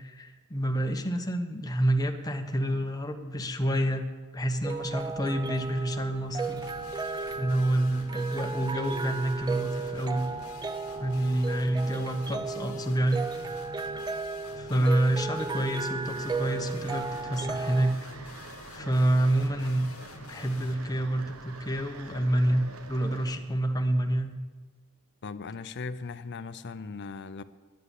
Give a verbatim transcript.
ما بالاقيش مثلًا الهمجية بتاعة الغرب شوية، باحس إن هُم شعب طيب بيشبه الشعب المصري، إن هو الأجواء والجو بتاع هناك كمان لطيف أوي، ال الجو الطقس أقصد يعني، فالشعب كويس والطقس كويس وتقدر تتفسح هناك، فعمومًا باحب تركيا برضه، تركيا وألمانيا دول أقدر أرشحهم لك عمومًا يعني. طب أنا شايف إن إحنا مثلا لو